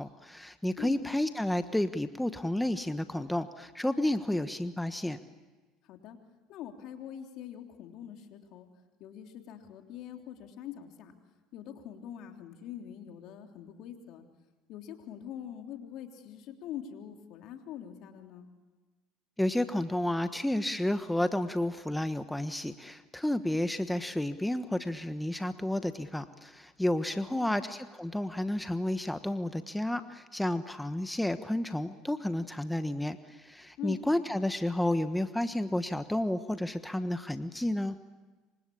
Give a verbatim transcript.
你可以拍下来对比不同类型的孔洞，说不定会有新发现。好的，那我拍过一些有孔洞的石头，尤其是在河边或者山脚下，有的孔洞啊很均匀，有的很不规则。有些孔洞会不会其实是动植物腐烂后留下的呢？有些孔洞啊，确实和动植物腐烂有关系，特别是在水边或者是泥沙多的地方。有时候啊，这些孔洞还能成为小动物的家，像螃蟹、昆虫都可能藏在里面。你嗯，观察的时候，有没有发现过小动物或者是它们的痕迹呢？